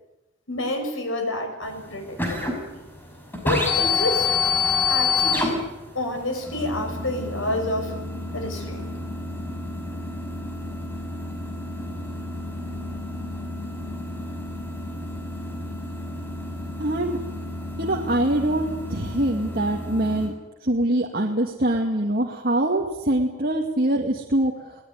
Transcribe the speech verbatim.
Men fear that unpredictability. It's just actually honesty after years of restraint. And you know, I don't think that men truly understand, you know, how central fear is to